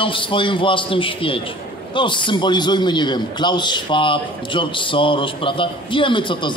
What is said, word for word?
w swoim własnym świecie. To symbolizujmy, nie wiem, Klaus Schwab, George Soros, prawda? Wiemy, co to za